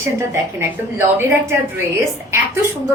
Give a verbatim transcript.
দেখেন একদম লনের একটা ড্রেস, এত সুন্দর